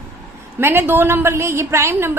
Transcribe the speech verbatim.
मैंने दो नंबर लिए, ये प्राइम नंबर